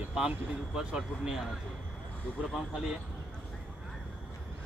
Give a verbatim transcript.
Pump के ऊपर short put नहीं आना चाहिए। जो पूरा पाम्प खाली है